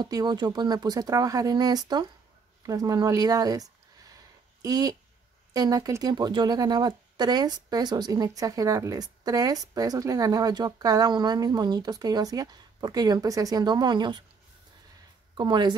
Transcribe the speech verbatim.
motivo yo pues me puse a trabajar en esto, las manualidades, y en aquel tiempo yo le ganaba tres pesos, sin exagerarles, tres pesos le ganaba yo a cada uno de mis moñitos que yo hacía, porque yo empecé haciendo moños. Como les